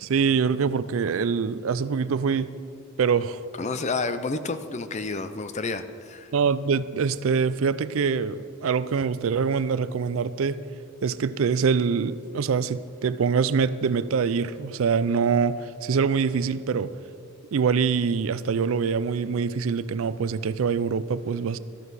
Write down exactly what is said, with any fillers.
Sí, yo creo que porque el, hace poquito fui, pero ¿Conoces? Ah, bonito, yo nunca he ido, me gustaría. no, de- este, fíjate que algo que me gustaría recomendar- recomendarte es que te es el, o sea, si te pongas met- de meta a ir, o sea, no, sí es algo muy difícil, pero igual y hasta yo lo veía muy, muy difícil de que no, pues de aquí a que vaya a Europa, pues vas.